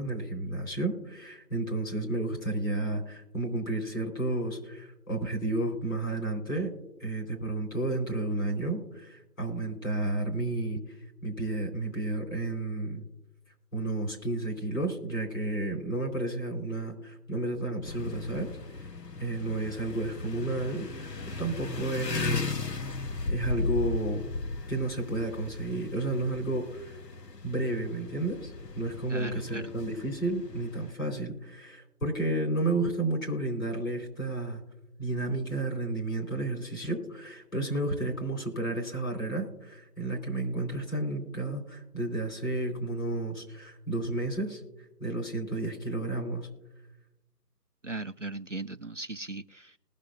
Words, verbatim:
en el gimnasio, entonces me gustaría como cumplir ciertos objetivos más adelante, eh, de pronto dentro de un año, aumentar mi, mi pie, mi pie en unos quince kilos, ya que no me parece una, una meta tan absurda, ¿sabes? Eh, no es algo descomunal, tampoco es, es algo que no se pueda conseguir, o sea, no es algo breve, ¿me entiendes? No es como que Claro, sea claro. tan difícil ni tan fácil, porque no me gusta mucho brindarle esta dinámica de rendimiento al ejercicio, pero sí me gustaría como superar esa barrera en la que me encuentro estancada desde hace como unos dos meses de los ciento diez kilogramos. Claro, claro, entiendo, ¿no? Sí, sí.